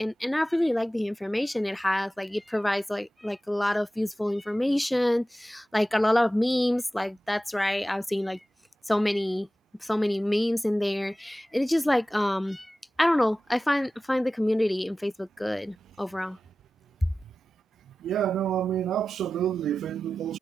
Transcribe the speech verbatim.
and, and I really like the information it has. Like it provides like like a lot of useful information, like a lot of memes. Like that's right, I've seen like so many so many memes in there. And it's just like um I don't know, I find find the community in Facebook good overall. Yeah, no, I mean, absolutely. Facebook also